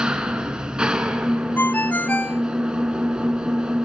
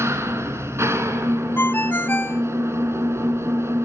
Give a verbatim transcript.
(no speech)